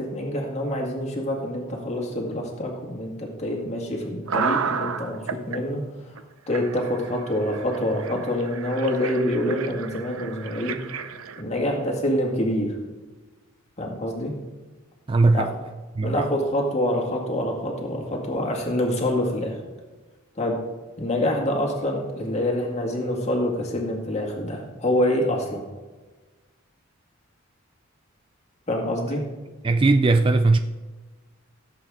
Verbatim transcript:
تنجح إن هم عايزين يشوفك إن أنت خلصت دراستك، وإن أنت ابتديت ماشي في الطريق اللي أنت مبسوط منه، ابتديت تاخد خطوة ورا خطوة ورا خطوة، لأن هو زي ما بيقولوا لنا من زمان ومن صغيرين النجاح ده سلم كبير. فاهم قصدي؟ عندك حق. بناخد خطوة ورا خطوة ورا خطوة ورا خطوة عشان نوصل له في الآخر. طيب النجاح ده أصلا اللي هي اللي احنا عايزين نوصل له كسلم في الآخر ده هو إيه أصلا؟ فاهم قصدي؟ اكيد بيختلف من